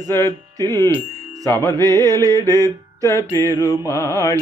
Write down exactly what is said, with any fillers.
சத்தில் சமர்வேல் எடுத்த பெருமாள்